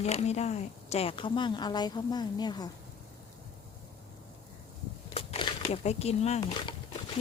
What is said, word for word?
เยอะไม่ได้แจกเขามั่งอะไรเขามั่งเนี่ยค่ะเก็บไปกินมั่ง